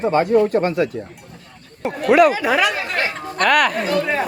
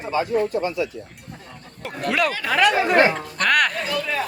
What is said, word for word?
भाजी होऊच्या फणसाची पुढं हा